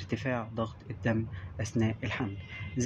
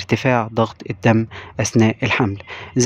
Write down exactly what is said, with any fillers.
ارتفاع ضغط الدم أثناء الحمل.